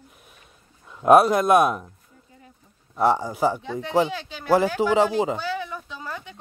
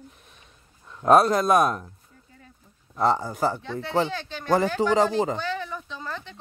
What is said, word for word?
Ángela. Ah, ¿cuál, ¿cuál es tu bravura? Los tomates